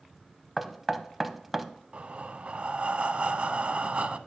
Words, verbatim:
(no speech)